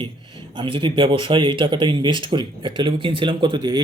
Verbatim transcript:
আমি যদি ব্যবসায় এই টাকাটা ইনভেস্ট করি, একটা লেবু কিনছিলাম কত দিয়ে,